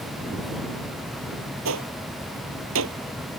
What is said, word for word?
(no speech)